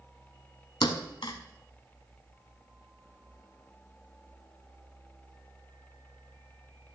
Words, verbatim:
(no speech)